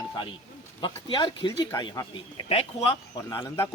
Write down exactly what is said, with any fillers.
जानकारी। बख्तियार खिलजी का यहाँ पे अटैक हुआ और नालंदा